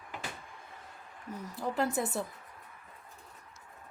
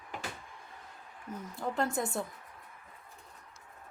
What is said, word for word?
Mm, open seso.